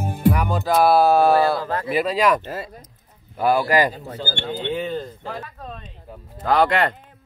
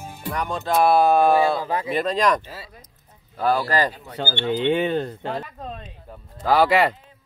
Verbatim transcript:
Làm một uh, miếng nữa nha. Rồi ok. Rồi ok.